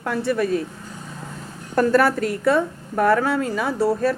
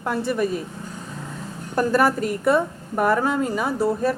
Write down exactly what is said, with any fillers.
ਪੰਜ ਵਜੇ। ਪੰਦਰਾਂ ਤਰੀਕ ਬਾਰ੍ਹਵਾਂ ਮਹੀਨਾ ਦੋ ਹਜ਼ਾਰ